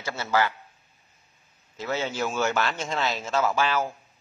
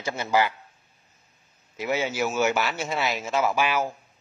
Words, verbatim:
trăm ngàn bạc. Thì bây giờ nhiều người bán như thế này, người ta bảo bao